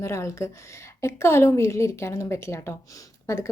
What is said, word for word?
ഒരാൾക്ക് എക്കാലവും വീട്ടിലിരിക്കാനൊന്നും പറ്റില്ല കേട്ടോ. അതൊക്കെ